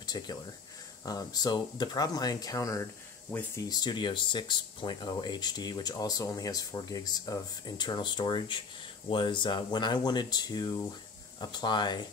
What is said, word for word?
particular. Um, so the problem I encountered with the Studio six point oh H D, which also only has four gigs of internal storage, was uh, when I wanted to apply